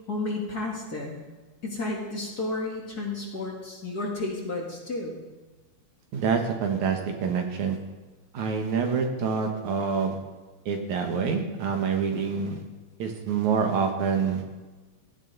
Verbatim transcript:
homemade pasta. It's like the story transports your taste buds too. That's a fantastic connection. I never thought of it that way. Uh, my reading is more often